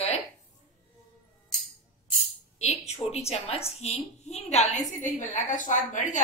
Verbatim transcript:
एक छोटी चम्मच हींग। हींग डालने से दही बल्ला का स्वाद बढ़ जाता है।